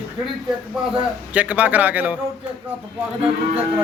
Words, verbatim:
ਜਿਹੜੀ ਚੈੱਕ ਪਾਸ ਹੈ ਚੈੱਕ ਪਾ ਕਰਾ ਕੇ ਲਓ ਚੈੱਕ ਹੱਥ ਪਾ ਕੇ ਚੈੱਕ